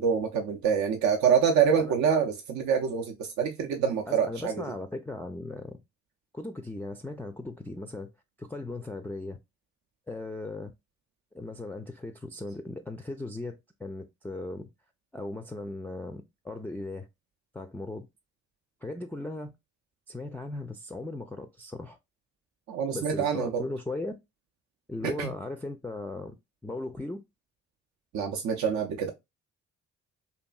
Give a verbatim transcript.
وما كملتها يعني ك- قرأتها تقريبا كلها، بس فضل فيها جزء بسيط، بس بقالي كتير جدا ما أس- انا قرأتش حاجة بسمع كده. على فكره عن كتب كتير، انا سمعت عن كتب كتير، مثلا في قلب انثى عبريه، آه مثلا انتيخريتوس. انتيخريتوس ديت كانت آه او مثلا آه ارض الاله بتاعت مراد. الحاجات دي كلها سمعت عنها بس عمري ما قرأت الصراحه. وأنا بس سمعت اللي عنها قرأت منه برضه. شويه اللي هو عارف انت باولو كويلو. لا، ما سمعتش عنها قبل كده.